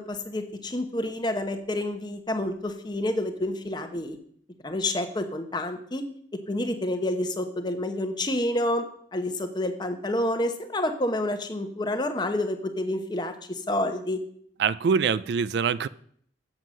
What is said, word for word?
posso dirti, cinturina da mettere in vita molto fine, dove tu infilavi il travescè coi contanti e quindi li tenevi al di sotto del maglioncino, al di sotto del pantalone, sembrava come una cintura normale dove potevi infilarci i soldi. Alcuni utilizzano anco